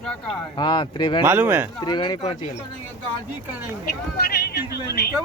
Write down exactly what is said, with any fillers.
हाँ त्रिवेणी मालूम है, त्रिवेणी पहुंच गए।